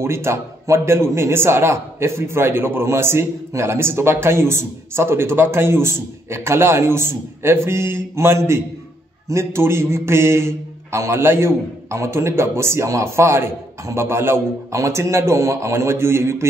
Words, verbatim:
oríta wọ́n dẹ́lò míì ní sàárà every Friday lọ́gbọ̀dọ̀ máa ṣe ní Àlàmísì tó bá kányìn oṣù Saturday tó bá kányìn oṣù ẹ̀kan láàrin oṣù every Monday nítorí wípé àwọn aláyẹ̀wò àwọn tó nígbàgbọ́ sí àwọn àfáà rẹ̀ àwọn babaláwo àwọn tí ń nádọ̀ wọn àwọn ni wọ́n jẹ́ òye wípé